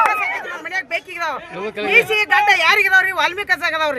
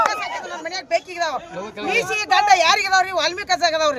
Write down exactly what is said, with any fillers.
ಬೇಕಿದಾವ ಮೀಸಿ ಗಡ್ಡ ಯಾರಿಗಿದಾವ್ರಿ ವಾಲ್ಮೀಕಿ ಆಗದಾವ್ರಿ